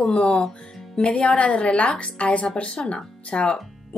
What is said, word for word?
como media hora de relax a esa persona. O sea,